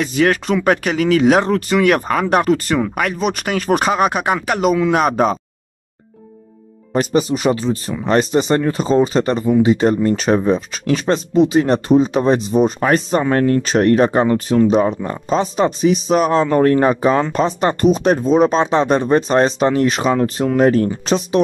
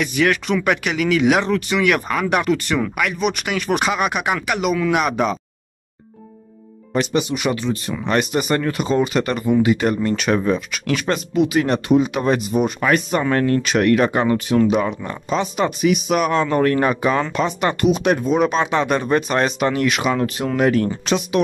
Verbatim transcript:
ზიეს კრუმპეტკელინი ლერუცუნ եւ հանդարտություն, այլ ոչ թե ինչ-որ քաղաքական կլոունադա։ Այսպես ուշադրություն, այս տեսանյութը խորհուրդ է տրվում դիտել մինչև վերջ, ինչպես Պուտինը թույլ տվեց, որ այս ամեն ինչը իրականություն դառնա։ Փաստացի սա անօրինական, փաստաթուղթ էր, որը պարտադրվեց Հայաստանի իշխանություններին։